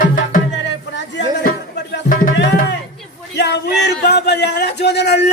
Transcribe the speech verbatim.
உயிர் பாப்பா யாராச்சும்